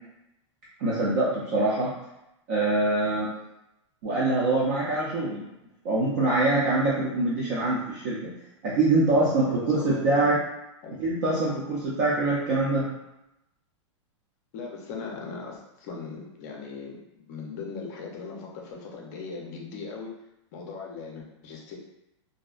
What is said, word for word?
ما صدقته بصراحة. آه وقال لي هدور معاك على شغل، او ممكن اعينك عندك ريكومنديشن عندي في الشركة. اكيد انت اصلا في الكورس بالظبط. بتاعك اكيد انت اصلا في الكورس بتاعك يقول لك الكلام ده. لا بس انا انا اصلا يعني من ضمن الحاجات اللي انا بفكر فيها الفتره الجايه بجديه قوي موضوع الماجستير